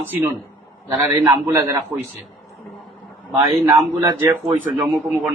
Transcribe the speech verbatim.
চিনুন যারা এই নামগুলা যারা কইছে বা এই নামগুলা যে কইছে জম্মু